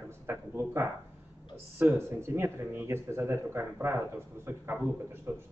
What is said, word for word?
высота каблука с сантиметрами. Если задать руками правило, то что высокий каблук — это что-то,